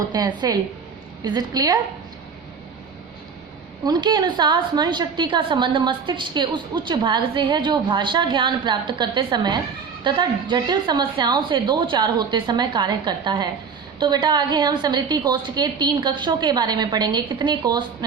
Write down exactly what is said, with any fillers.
होते हैं cell. Is it clear? उनके अनुसार स्मरण शक्ति का संबंध मस्तिष्क के उस उच्च भाग से है जो भाषा ज्ञान प्राप्त करते समय तथा जटिल समस्याओं से दो चार होते समय कार्य करता है। तो बेटा आगे हम स्मृति कोष्ठ के तीन कक्षों के बारे में पढ़ेंगे। कितने कोष्ठ